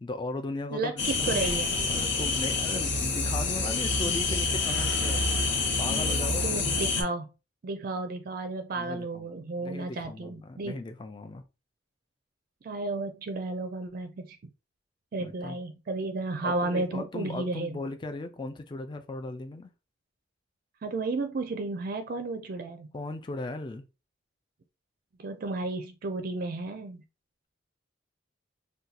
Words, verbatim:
The औरो दुनिया को तो लग किसको रही है? तो मैं अगर दिखा दूंगा ना स्टोरी पे नीचे कमेंट्स में, पागल हो जाओगे तुम। दिखाओ, दिखाओ, दिखाओ, आज मैं नहीं पागल हो दिखाऊंगा, नहीं होना चाहती दिखाऊंगा हूँ। मैं, नहीं देख, दिखाऊंगा मैं। आया होगा चुड़ैलों का मैसेज, अच्छा। रिप्लाई, तभी इतना और हवा तुम में तुम और तुम उड़ और ही तुम रहे हो। बोल क्या रही हो, कौन सी चुड़ैल फोटो डाल दी मैंने? हाँ, तो वही मैं पूछ रही हूँ, है कौन वो चुड़ैल कौन चुड़ैल? जो तुम्हारी स्टोरी में है?